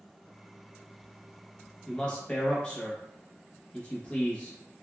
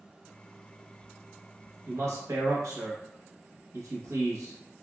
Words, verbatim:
You must bear up, sir, if you please.